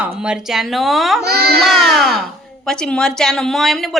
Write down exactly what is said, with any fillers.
મરચાનો મ, પછી મરચાનો મ એમને બોલ